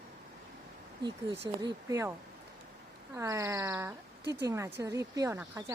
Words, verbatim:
นี่คือเชอร์รี่เปรี้ยวที่จริงนะเชอร์รี่เปรี้ยวนะเขาจะ